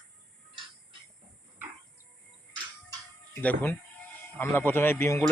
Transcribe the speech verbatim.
দেখুন আমরা প্রথমে বিমগুলো